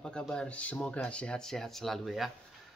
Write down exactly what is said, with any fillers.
Apa kabar? Semoga sehat-sehat selalu ya.